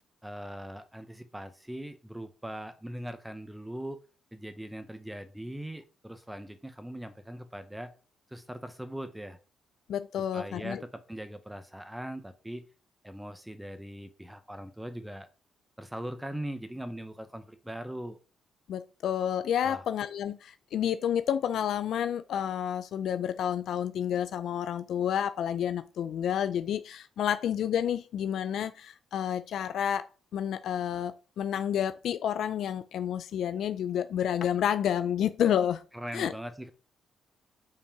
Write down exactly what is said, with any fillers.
Eee, antisipasi berupa mendengarkan dulu kejadian yang terjadi, terus selanjutnya kamu menyampaikan kepada suster tersebut ya? Betul, karena Supaya tetap menjaga perasaan, tapi emosi dari pihak orang tua juga tersalurkan nih, jadi nggak menimbulkan konflik baru. betul. Ya Wah, pengalam dihitung-hitung pengalaman, eee, sudah bertahun-tahun tinggal sama orang tua, apalagi anak tunggal, jadi melatih juga nih gimana, eee, cara men eee, menanggapi orang yang emosiannya juga beragam-ragam gitu loh. keren banget sih.